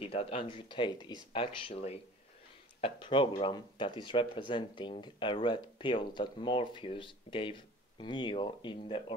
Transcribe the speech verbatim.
that Andrew Tate is actually a program that is representing a red pill that Morpheus gave Neo in the